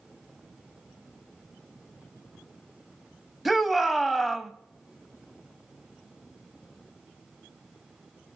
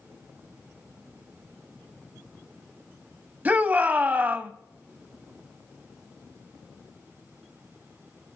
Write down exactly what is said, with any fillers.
To, uh...